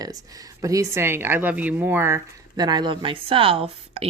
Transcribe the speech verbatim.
is. But he's saying, I love you more than I love myself.